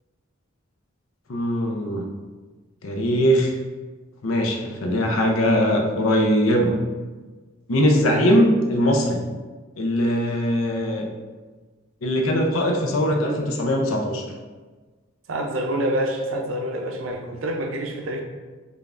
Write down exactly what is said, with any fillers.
مم. تاريخ. ماشي، خليها حاجة قريبة. مين الزعيم المصري اللي اللي كان القائد في ثورة ألف وتسعمية وتسعتاشر؟ سعد زغلول يا باشا، سعد زغلول يا باشا، ما انا قلت لك ما تجيليش في تاريخ.